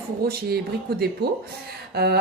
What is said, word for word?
Fourreau chez Brico Dépôt. Euh,